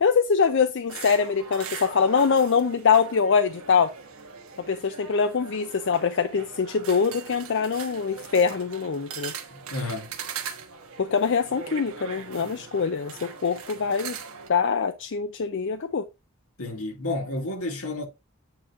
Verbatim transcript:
Eu não sei se você já viu assim, em série americana, o pessoal fala, não, não, não me dá opioide e tal. Então pessoas têm problema com vício, assim, ela prefere sentir dor do que entrar no inferno de novo, né? Uhum. Porque é uma reação química, né? Não é uma escolha. O seu corpo vai dar tilt ali e acabou. Entendi. Bom, eu vou deixar no...